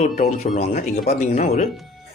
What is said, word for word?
Down சொல்லுவாங்க. இங்கே பார்த்தீங்கன்னா ஒரு